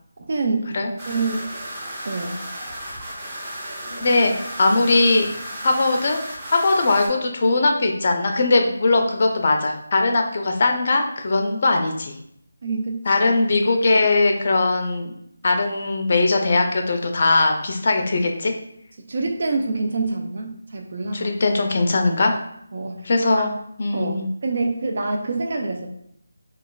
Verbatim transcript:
응. 그래? 음. 어. 근데 아무리 하버드? 하버드 말고도 좋은 학교 있지 않나? 근데 물론 그것도 맞아. 다른 학교가 싼가? 그건 또 아니지. 하긴 그치. 다른 미국의 그런 다른 메이저 대학교들도 다 비슷하게 들겠지? 그치. 주립대는 좀 괜찮지 않나? 잘 몰라서. 주립대 좀 괜찮은가? 어. 아, 그래서 어. 음, 근데 그, 나 그 생각을 했어.